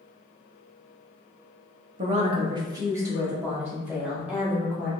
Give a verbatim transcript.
Veronica refused to wear the bonnet and veil and the required